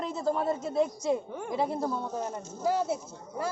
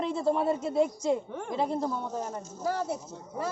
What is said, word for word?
এই যে তোমাদেরকে দেখছে, এটা কিন্তু মমতা ব্যানার্জি না দেখছে।